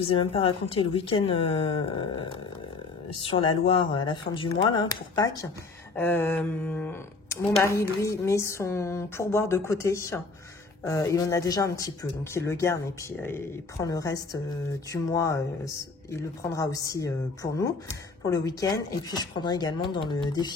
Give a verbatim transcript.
Je vous ai même pas raconté le week-end euh, sur la Loire à la fin du mois, là, pour Pâques. Euh, mon mari, lui, met son pourboire de côté. Euh, il en a déjà un petit peu, donc il le garde et puis euh, il prend le reste euh, du mois. Euh, il le prendra aussi euh, pour nous, pour le week-end. Et puis je prendrai également dans le défi